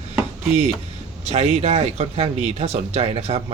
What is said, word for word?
ที่ใช้ได้ค่อนข้างดีถ้าสนใจนะครับ